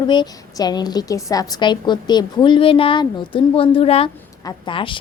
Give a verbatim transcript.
চ্যানেলটিকে সাবস্ক্রাইব করতে ভুলবে না নতুন বন্ধুরা, আর তার